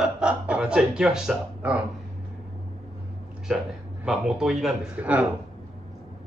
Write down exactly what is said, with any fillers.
まあじゃあ行きました。うん。そしたらね、まあ元井なんですけど、うん、